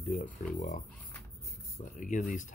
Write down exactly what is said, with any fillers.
do it pretty well. But again, these